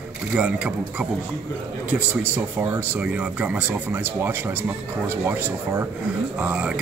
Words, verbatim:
We've gotten a couple couple gift suites so far, so you know I've got myself a nice watch, nice Michael Kors watch so far. Uh,